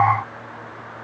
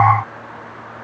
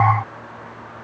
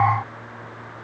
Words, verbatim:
(no speech)